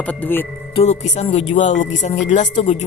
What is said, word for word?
dapat duit. Tuh lukisan gue jual, lukisan gak jelas tuh gue jual.